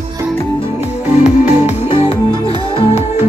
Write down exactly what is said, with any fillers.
(no speech)